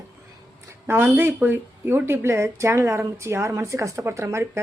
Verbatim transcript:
நான் வந்து இப்போ யூடியூப்பில் சேனல் ஆரம்பித்து யார் மனசு கஷ்டப்படுத்துகிற மாதிரி